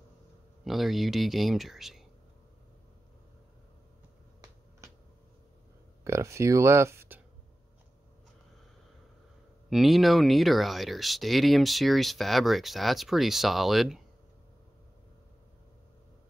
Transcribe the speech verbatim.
Another U D game jersey. Got a few left. Nino Niederreiter, Stadium Series Fabrics. That's pretty solid.